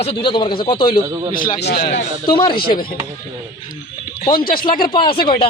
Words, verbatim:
আচ্ছা দুইটা তোমার কাছে কত হইলো? বিশ লাখ। তোমার হিসেবে পঞ্চাশ লাখের পা আছে কয়টা?